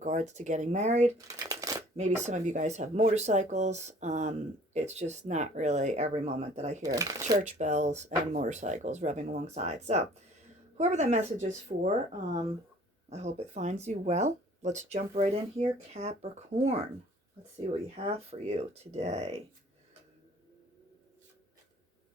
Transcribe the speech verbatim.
regards to getting married. Maybe some of you guys have motorcycles. Um, it's just not really every moment that I hear church bells and motorcycles revving alongside. So, whoever that message is for, um, I hope it finds you well. Let's jump right in here. Capricorn. Let's see what we have for you today.